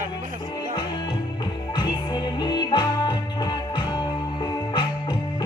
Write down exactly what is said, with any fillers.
(no speech)